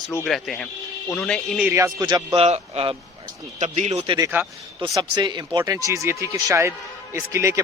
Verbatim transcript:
लोग रहते हैं, उन्होंने इन एरियाज़ को जब तब्दील होते देखा तो सबसे इम्पॉर्टेंट चीज़ ये थी कि शायद इस किले के